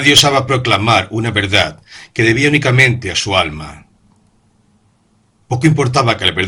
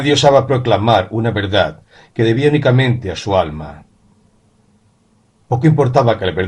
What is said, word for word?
Nadie osaba proclamar una verdad que debía únicamente a su alma. Poco importaba que la verdad